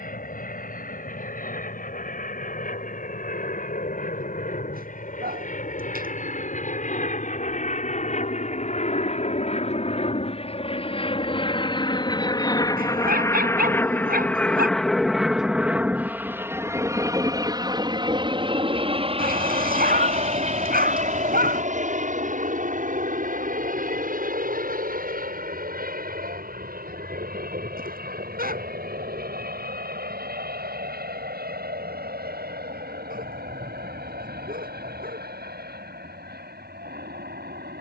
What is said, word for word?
(no speech)